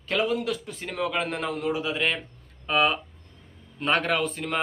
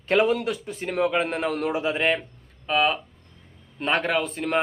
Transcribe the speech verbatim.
ಕೆಲವೊಂದಷ್ಟು ಸಿನಿಮಾಗಳನ್ನು ನಾವು ನೋಡೋದಾದರೆ ನಾಗರಾವ್ ಸಿನಿಮಾ